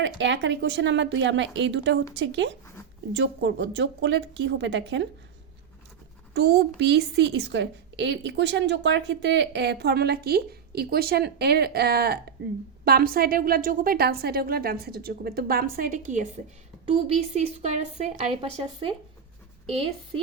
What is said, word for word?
এক আর equation number দুই আমরা এই দুটো হচ্ছে গিয়ে যোগ করব। যোগ করলে কি হবে দেখেন, টু বি সি স্কোয়ার। এই ইকুয়েশন যোগ করার ক্ষেত্রে ফর্মুলা কি, ইকুয়েশন এর বাম সাইডেরগুলো যোগ হবে, ডান সাইডেরগুলো ডান সাইডের যোগ হবে। তো বাম সাইডে কি আছে, টু বি সি স্কোয়ার আছে, আর এই পাশে আছে এ সি